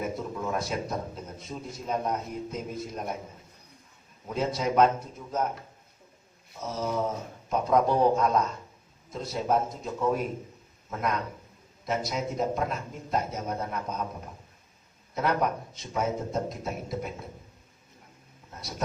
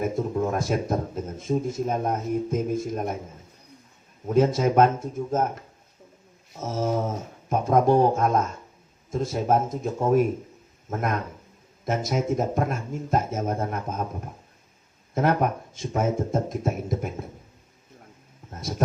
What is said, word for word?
Direktur Blora Center dengan Sudi Silalahi, T B Silalahnya. Kemudian saya bantu juga uh, Pak Prabowo kalah, terus saya bantu Jokowi menang, dan saya tidak pernah minta jabatan apa-apa, Pak. Kenapa? Supaya tetap kita independen. Nah, setelah